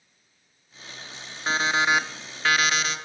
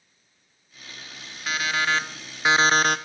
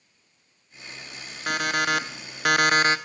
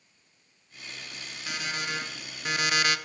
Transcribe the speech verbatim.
(no speech)